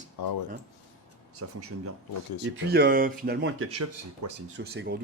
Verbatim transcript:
Ah ouais. Hein, ça fonctionne bien. Okay, et puis, euh, finalement, le ketchup, c'est quoi? C'est une sauce aigre douce.